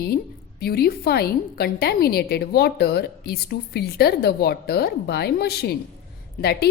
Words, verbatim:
In purifying contaminated water is to filter the water by machine. That is